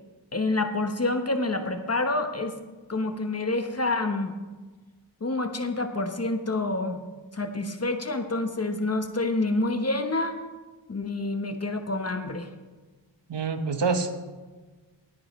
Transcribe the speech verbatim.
en la porción que me la preparo es como que me deja un ochenta por ciento satisfecha, entonces no estoy ni muy llena ni me quedo con hambre. Mm, pues estás